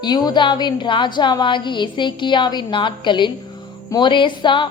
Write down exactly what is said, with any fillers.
யூதாவின் ராஜாவாகி எசேக்கியாவின் நாட்களில் மோரேசா